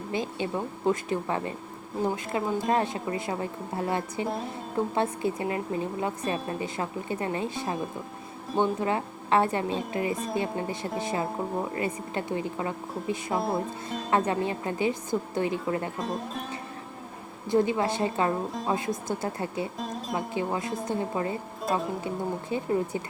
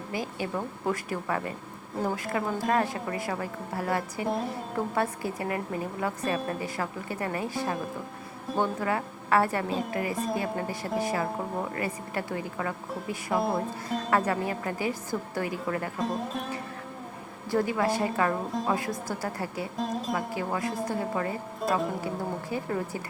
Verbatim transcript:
থাকবে এবং পুষ্টিও পাবে। নমস্কার বন্ধুরা, আশা করি সবাই খুব ভালো আছেন। টুম্পাস কিচেন অ্যান্ড মিনি ব্লগসে আপনাদের সকলকে জানাই স্বাগত। বন্ধুরা, আজ আমি একটা রেসিপি আপনাদের সাথে শেয়ার করব। রেসিপিটা তৈরি করা খুবই সহজ। আজ আমি আপনাদের স্যুপ তৈরি করে দেখাবো। যদি বাসায় কারো অসুস্থতা থাকে বা কেউ অসুস্থ হয়ে পড়ে, তখন কিন্তু মুখে রুচি